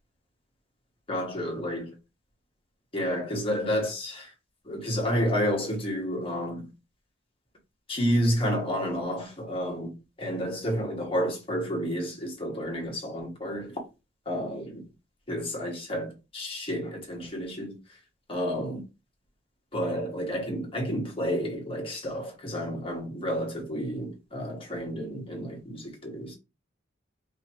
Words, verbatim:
Gotcha, like, yeah, because that that's because I I also do um keys kind of on and off, um, and that's definitely the hardest part for me is is the learning a song part, um, because I just have shit attention issues, um, but like I can I can play like stuff because I'm I'm relatively uh trained in in like music theories.